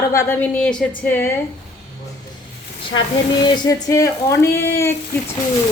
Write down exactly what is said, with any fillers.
আরো বাদামি নিয়ে এসেছে, সাথে নিয়ে এসেছে অনেক কিছু।